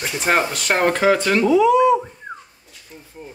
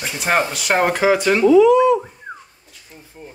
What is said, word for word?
Check it out, the shower curtain. Ooh!